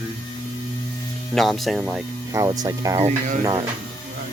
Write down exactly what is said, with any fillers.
No, I'm saying like how it's like out, not